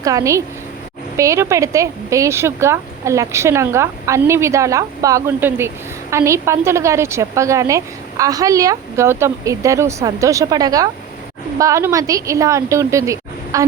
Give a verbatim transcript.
కానీ పేరు పెడితే బేషుగ్గా లక్షణంగా అన్ని విధాలా బాగుంటుంది అని పంతులు గారు చెప్పగానే అహల్య గౌతమ్ ఇద్దరూ సంతోషపడగా భానుమతి ఇలా అంటూ ఉంటుంది,